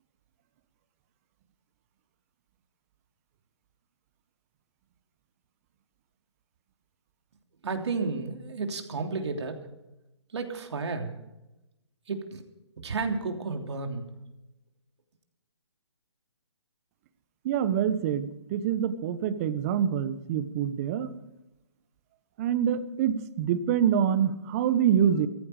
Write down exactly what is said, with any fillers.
I think it's complicated. Like fire, it can cook or burn. Yeah, well said. This is the perfect examples you put there, and uh, it's depend on how we use it.